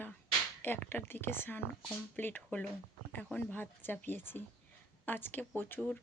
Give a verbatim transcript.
একটার দিকে স্নান কমপ্লিট হলো, এখন ভাত চাপিয়েছি। আজকে প্রচুর